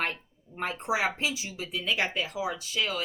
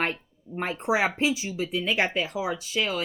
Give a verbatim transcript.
might might crab pinch you, but then they got that hard shell